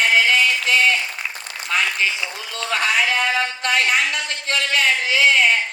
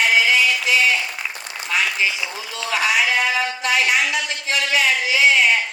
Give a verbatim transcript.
ಮಂದಿ ಸೂಲೂರು ಹಾರ್ಯಾರಂತ ಹೆಂಗಂತ ಕೇಳ್ಬೇಡ್ರಿ.